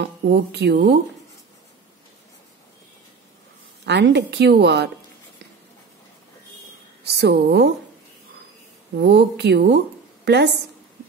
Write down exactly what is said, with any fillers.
O Q and Q R. So O Q plus